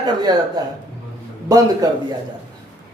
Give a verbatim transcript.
कर दिया जाता है, बंद कर दिया जाता है।